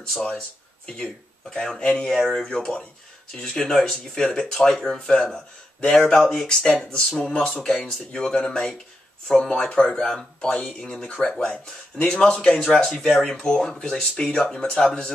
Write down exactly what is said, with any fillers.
size for you, okay, on any area of your body. So you're just going to notice that you feel a bit tighter and firmer. They're about the extent of the small muscle gains that you are going to make from my program by eating in the correct way. And these muscle gains are actually very important because they speed up your metabolism